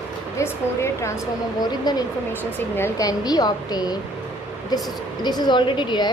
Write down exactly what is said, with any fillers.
this Fourier transform of original information signal can be obtained. This is this is already derived